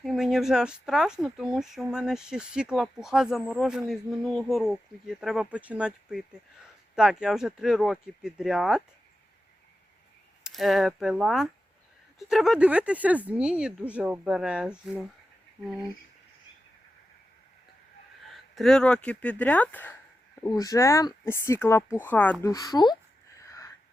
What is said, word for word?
І мені вже аж страшно, тому що в мене ще сік лопуха заморожений з минулого року є. Треба починати пити. Так, я вже три роки підряд е, пила. Тут треба дивитися змії дуже обережно. Три роки підряд уже сік лопуха душу.